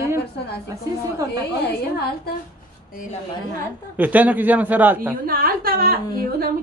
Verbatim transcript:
Una persona así, así como sí, con ella, ella es alta. Eh, la madre es alta. ¿Y ustedes no quisieron ser alta? Y una alta va, mm. y una